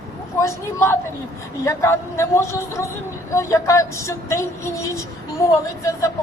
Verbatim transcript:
У кожній матері, яка не може зрозуміти, яка щодень і ніч молиться за